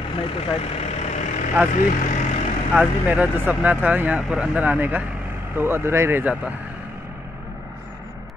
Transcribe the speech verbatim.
नहीं तो शायद आज भी आज भी मेरा जो सपना था यहाँ पर अंदर आने का तो अधूरा ही रह जाता।